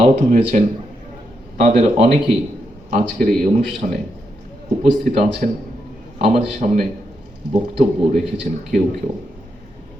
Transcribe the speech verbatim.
আহত হয়েছেন তাদের অনেকেই আজকের এই অনুষ্ঠানে উপস্থিত আছেন, আমাদের সামনে বক্তব্য রেখেছেন কেউ কেউ।